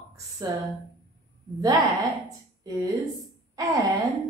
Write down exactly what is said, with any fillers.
That is an